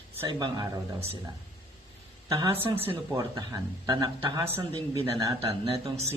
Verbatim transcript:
Sa ibang araw daw sila. Tahasang sinuportahan, tahasang ding binanatan na itong si